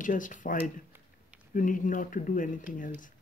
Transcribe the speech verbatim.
just fine. You need not to do anything else.